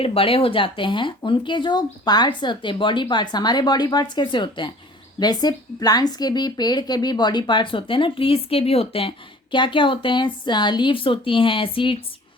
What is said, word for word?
बड़े हो जाते हैं उनके जो पार्ट्स होते हैं, बॉडी पार्ट्स, हमारे बॉडी पार्ट्स कैसे होते हैं वैसे प्लांट्स के भी, पेड़ के भी बॉडी पार्ट्स होते हैं ना, ट्रीज़ के भी होते हैं। क्या क्या होते हैं? लीव्स होती हैं, सीड्स